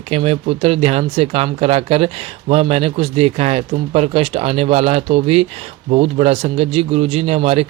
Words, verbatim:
कि मेरे पुत्र ध्यान से काम कराकर वह मैंने कुछ देखा है। तुम पर कष्ट आने वाला है तो भी बहुत बड़ा। संगत जी, गुरुजी ने हमारे